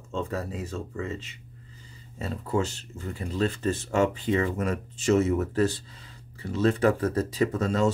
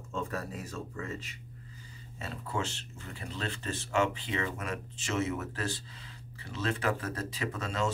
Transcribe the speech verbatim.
of that nasal bridge. And of course, if we can lift this up here, I'm going to show you with this. You can lift up the, the tip of the nose